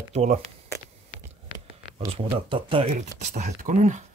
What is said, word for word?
tuolla. Voitaisiin ottaa tää irti tästä hetkonen.